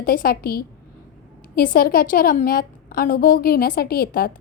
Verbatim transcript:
साठी निसर्गाच्या रम्यात अनुभव घेण्यासाठी येतात।